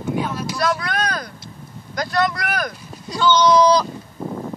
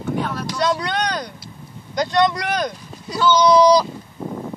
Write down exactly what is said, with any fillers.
Merde, attends. C'est un bleu. Bah c'est un bleu. Non.